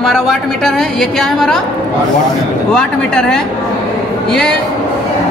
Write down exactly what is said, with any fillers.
हमारा watt meter है, ये क्या है हमारा वाट मीटर है। ये